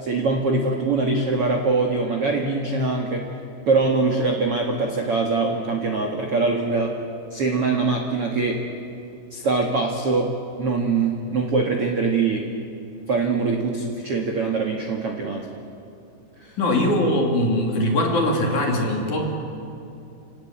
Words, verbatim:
se gli va un po' di fortuna riesce ad arrivare a podio, magari vince anche, però non riuscirebbe mai a portarsi a casa un campionato, perché alla lunga se non hai una macchina che sta al passo non, non puoi pretendere di fare il numero di punti sufficiente per andare a vincere un campionato. No, io riguardo alla Ferrari sono un po'